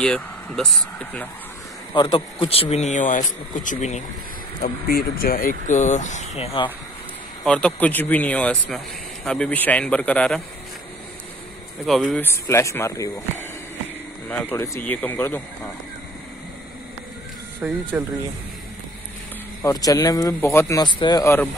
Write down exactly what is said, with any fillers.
ये बस इतना, और तो कुछ भी नहीं हुआ है इसमें, कुछ भी नहीं। अब भी रुक जाओ, एक यहाँ, और तो कुछ भी नहीं हुआ इसमें। अभी भी शाइन बरकरार है, देखो अभी भी फ्लैश मार रही है वो। मैं थोड़ी सी ये कम कर दूं, हाँ सही चल रही है और चलने में भी बहुत मस्त है। और